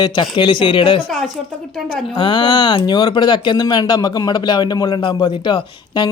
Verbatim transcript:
ചക്കയിലിശ്ശേരിയുടെ ആ അഞ്ഞൂറ് ഉറുപ്പിക ചക്കയൊന്നും വേണ്ട, നമുക്ക് നമ്മുടെ പ്ലാവിൻ്റെ മുകളിൽ ഉണ്ടാകുമ്പോൾ മതി കേട്ടോ.